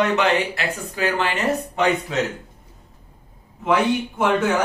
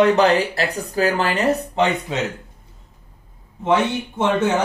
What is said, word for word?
by x square minus y square. Y equal to